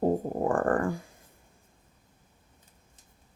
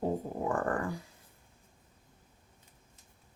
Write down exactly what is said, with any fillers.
or